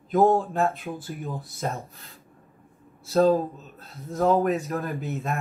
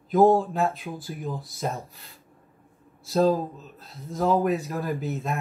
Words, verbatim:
You're natural to yourself. So there's always going to be that.